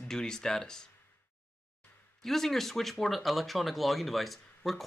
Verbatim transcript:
duty status. Using your switchboard electronic logging device requires